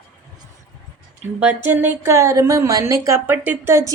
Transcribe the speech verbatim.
बचन कर्म मन कपट तजी।